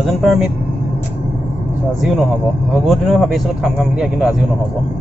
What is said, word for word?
doesn't permit so আজিও নহব বহুত দিনৰ ভাবিছিল খাম খাম বুলি কিন্তু আজিও নহব